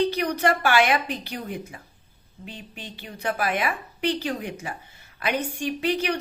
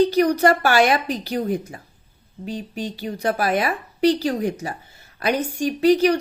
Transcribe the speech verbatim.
P क्यूचा पाया P Q घेतला, बी P क्यूचा पाया पी क्यू घेतला आणि सी पी क्यू